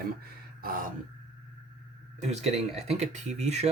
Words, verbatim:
um, who's getting, I think, a T V show.